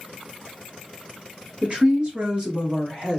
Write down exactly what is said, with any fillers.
The trees rose above our heads.